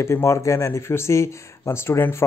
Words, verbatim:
J P Morgan, and if you see one student from